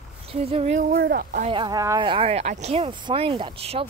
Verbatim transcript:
to the real world. I I I I I can't find that shovel.